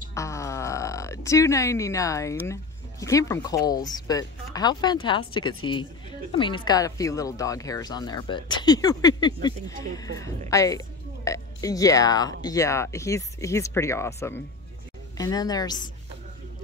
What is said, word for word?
Uh, two ninety-nine. He came from Kohl's, but how fantastic is he? I mean, he's got a few little dog hairs on there, but nothing tapered. I, uh, yeah, yeah, he's he's pretty awesome. And then there's